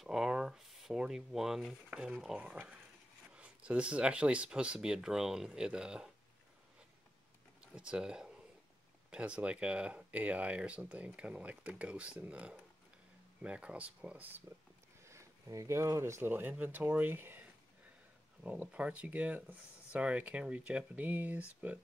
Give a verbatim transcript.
R forty-one M R. So this is actually supposed to be a drone. It uh, it's a has like a A I or something, kind of like the Ghost in the Macross Plus. But there you go. There's a little inventory of all the parts you get. Sorry, I can't read Japanese, but